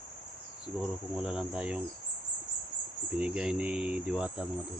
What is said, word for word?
Siguro kung wala lang tayong binigay ni Diwata mga tol.